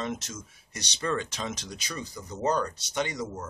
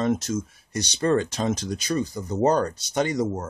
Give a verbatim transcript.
turn to his spirit, turn to the truth of the word, study the word.